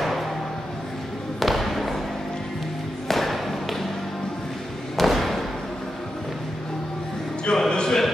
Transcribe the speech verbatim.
Good, that's good.